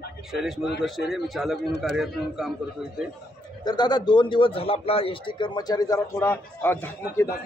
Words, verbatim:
शैलेश मधुकर शेरे, मी चालक म्हणून कार्यरत म्हणून काम करतो इथे। तर दादा दोन दिवस झाला आपला एस टी कर्मचारी जरा थोडा झाकमुकी